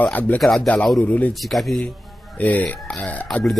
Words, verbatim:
agblekala da la oro le ti kapi eh agble